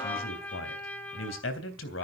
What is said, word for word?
usually quiet, and it was evident to Rob